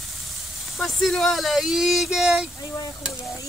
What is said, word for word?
مثلوا على ايدك. ايوه يا اخويا.